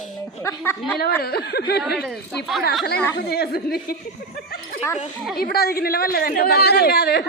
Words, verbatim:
నిలబడు ఇప్పుడు అసలే నాకు చేస్తుంది ఇప్పుడు అది నిలబడలేదంటే కాదు